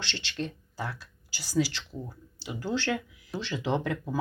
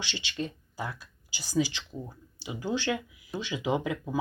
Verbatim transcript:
трошечки так чесничку. То дуже-дуже добре помазати.